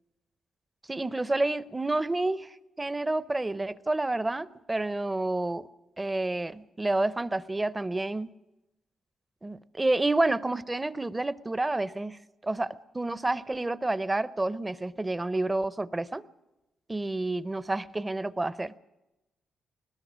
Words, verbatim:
Sí, incluso leí, no es mi género predilecto, la verdad, pero eh, leo de fantasía también. Y, y bueno, como estoy en el club de lectura, a veces, o sea, tú no sabes qué libro te va a llegar, todos los meses te llega un libro sorpresa y no sabes qué género puede ser.